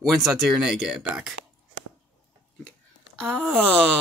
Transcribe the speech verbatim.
Once I do, I need to get it back. Oh.